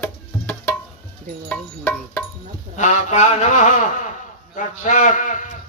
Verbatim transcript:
देवाय हिंदी. हा का नमः साक्षात